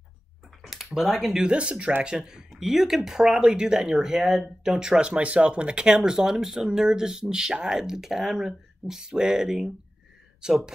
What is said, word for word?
But I can do this subtraction. You can probably do that in your head. Don't trust myself when the camera's on. I'm so nervous and shy of the camera. I'm sweating. So